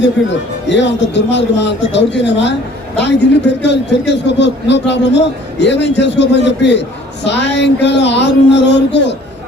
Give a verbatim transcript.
చెప్పిండు ఏమంత దుర్మార్గమా అంత దౌర్జన్యమా దానికి ఇల్లు పెరికే పెరికేసుకోపో నో ప్రాబ్లము ఏమేం చేసుకోపని చెప్పి సాయంకాలం ఆరున్నర వరకు